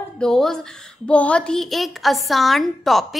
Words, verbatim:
दोस्त बहुत ही एक आसान टॉपिक